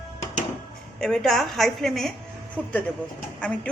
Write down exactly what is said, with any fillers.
এবার এটা হাই ফ্লেমে ফুটতে দেব। আমি একটু